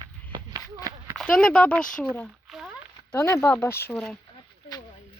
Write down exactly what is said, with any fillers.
То не баба Шура. То не баба Шура.